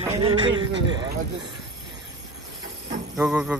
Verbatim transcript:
Go, go, go.